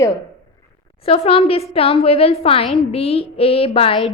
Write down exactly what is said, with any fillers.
here. So from this term we will find d a by